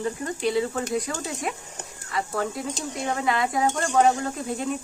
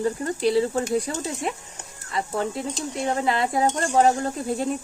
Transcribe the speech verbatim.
কিন্তু তেলের উপর ভেসে উঠেছে। আর কন্টিনিউ কিন্তু এইভাবে নাড়াচাড়া করে বড়াগুলোকে ভেজে নিতে